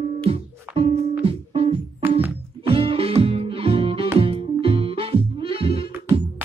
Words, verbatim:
(no speech)